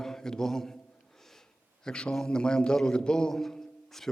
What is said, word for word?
від Бога. Якщо не маємо дару від Бога,